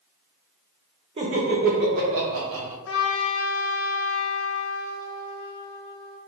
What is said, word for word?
(no speech)